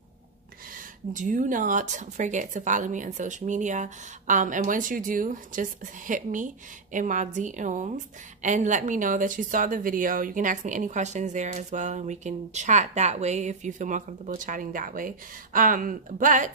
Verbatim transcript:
Do not forget to follow me on social media. Um, and once you do, just hit me in my D Ms and let me know that you saw the video. You can ask me any questions there as well, and we can chat that way if you feel more comfortable chatting that way. Um, but